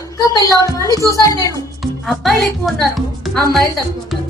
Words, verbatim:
ఇంకా పెళ్ళి అవడం అని చూసాను నేను. అబ్బాయిలు ఎక్కువ ఉన్నారు, అమ్మాయిలు తక్కువ ఉన్నారు.